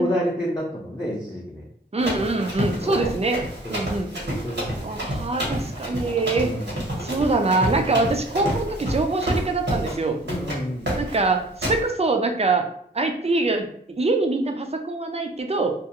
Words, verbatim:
代理店だったもんね、一時期ね。うんうんうん、そうですね。うんうん、ああ、確かに。そうだな、なんか私、高校の時情報処理科だったんですよ。なんか、それこそ、なんか、アイティー が、家にみんなパソコンはないけど、